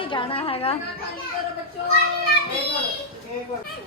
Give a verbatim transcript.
ਕਹਿਣਾ ਹੈਗਾ।